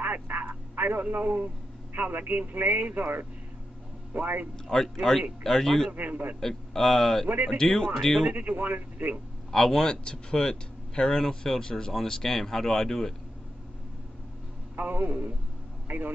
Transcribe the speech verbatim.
I, I I don't know how the game plays or why. Are are are you? Him, but uh, what is it do you, you want? do you? What is it you want us to do? I want to put parental filters on this game. How do I do it? Oh, I don't.